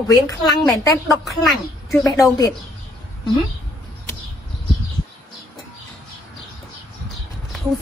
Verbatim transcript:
viên khăn mền tên độc khăn chưa bé đông tiền